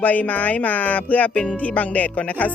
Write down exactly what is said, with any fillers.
ใบไม้มาเพื่อเป็นที่บังแดดก่อนนะคะ